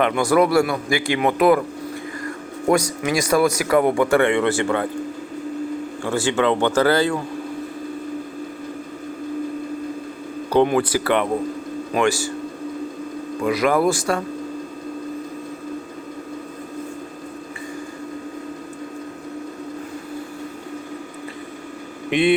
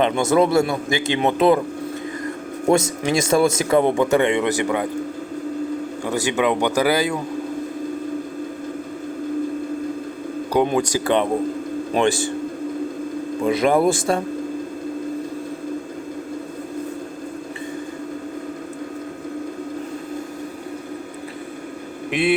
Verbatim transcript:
Гарно зроблено, який мотор. Ось мені стало цікаво батарею розібрати. Розібрав батарею. Кому цікаво. Ось. Пожалуйста. І